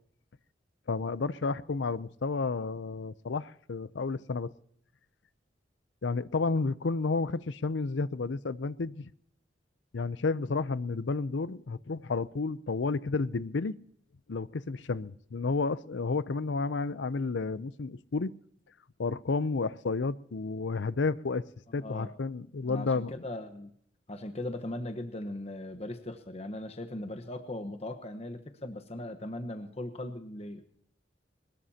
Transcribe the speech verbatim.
فما اقدرش احكم على مستوى صلاح في, في اول السنه بس. يعني طبعا بيكون ان هو ما خدش الشامبيونز دي هتبقى ديس ادفانتج. يعني شايف بصراحه ان البالون دور هتروح على طول طوالي كده لديمبلي لو كسب الشامبيونز، لان هو أص... هو كمان هو عامل عامل موسم اسطوري، وارقام واحصائيات واهداف واسيستات، اه وعارفين الواد عشان ده. كده عشان كده بتمنى جدا ان باريس تخسر. يعني انا شايف ان باريس اقوى ومتوقع ان هي اللي تكسب، بس انا اتمنى من كل قلب اللي